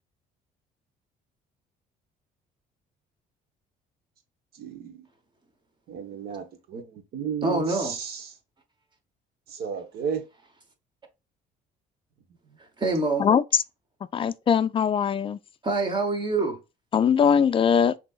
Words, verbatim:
Handing out the green beans. Oh no. It's all good. Hey Mo. Hi. Hi Tim, how are you? Hi, how are you? I'm doing good.